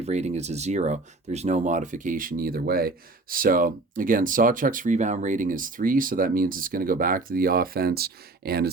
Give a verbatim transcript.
rating is a zero. There's no modification either way. So again, Sawchuk's rebound rating is three, so that means it's going to go back to the offense, and it's